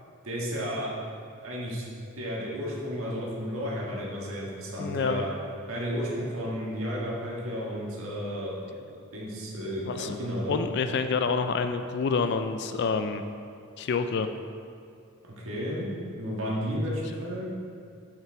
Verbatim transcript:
Der ist ja eigentlich der der Ursprung also auch vom Lore her war der immer sehr interessant. Ja. Der war ja der Ursprung von Yaga, Palkia und äh, Dings, äh, Was? Gravina, Und oder? mir fällt gerade auch noch ein Gudrun und ähm, Kyogre. Okay. Wo waren die in welchem Teil?